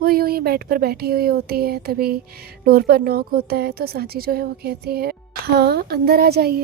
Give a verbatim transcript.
वो यूं ही बेड पर बैठी हुई होती है, तभी डोर पर नॉक होता है तो सांची जो है वो कहती है हाँ अंदर आ जाइए।